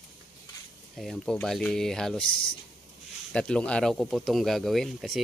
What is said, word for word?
Ayan po, bali halos tatlong araw ko po itong gagawin kasi